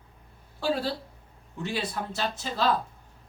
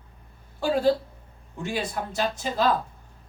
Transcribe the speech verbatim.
어느덧 우리의 삶 자체가